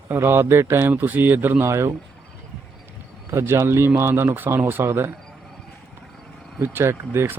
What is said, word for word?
ਰਾਤ ਦੇ ਟਾਈਮ ਤੁਸੀਂ ਇੱਧਰ ਨਾ ਆਇਓ ਤਾਂ ਜਾਨੀ ਮਾਲ ਦਾ ਨੁਕਸਾਨ ਹੋ ਸਕਦਾ ਹੈ। ਚੈੱਕ ਦੇਖ